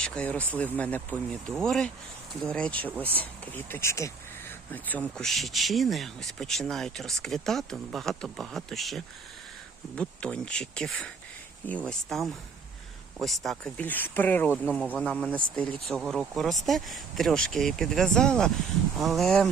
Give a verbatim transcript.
І росли в мене помідори. До речі, ось квіточки на цьому кущичини. Ось починають розквітати. Багато-багато ще бутончиків. І ось там, ось так, більш в природному вона в мене стилі цього року росте. Трошки її підв'язала, але